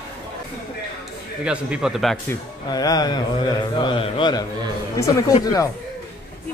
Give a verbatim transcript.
We got some people at the back too. Uh, yeah, yeah, whatever, whatever, whatever. Yeah, yeah. He's something cool to know.